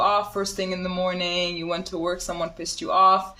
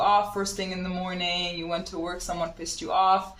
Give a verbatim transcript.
off first thing in the morning, you went to work, someone pissed you off,